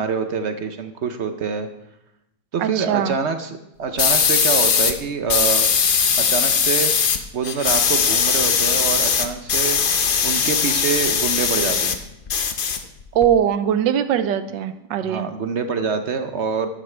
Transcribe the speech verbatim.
रहे होते हैं वैकेशन, खुश होते हैं। तो फिर अच्छा। अचानक से अचानक से क्या होता है कि अ, अचानक से वो दोनों रात को घूम रहे होते हैं और अचानक से उनके पीछे गुंडे पड़ जाते हैं। ओ, गुंडे भी पड़ जाते हैं, अरे। हाँ, गुंडे पड़ जाते हैं और